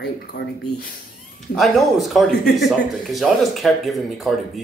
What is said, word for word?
Right, Cardi B. I know it was Cardi B something, because y'all just kept giving me Cardi B.